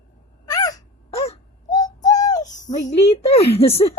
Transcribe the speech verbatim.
May glitters.